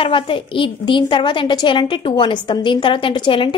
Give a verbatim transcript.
తర్వాత ఈ దీని తర్వాత ఎంటర్ చేయాలంటే టూ అని ఇస్తాం, దీని తర్వాత ఎంటర్ చేయాలంటే